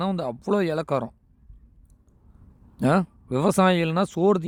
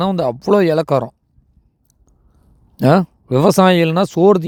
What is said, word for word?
வந்து அவ்வளோ இலக்காரம். விவசாயிகள்னால் சோறு